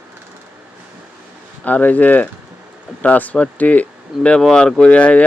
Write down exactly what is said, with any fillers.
আর এই যে টাচপ্যাডটি ব্যবহার করে